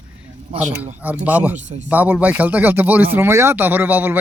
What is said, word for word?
আর বাবুল ভাই খেলতে খেলতে পরিশ্রম হইয়া তারপরে বাবুল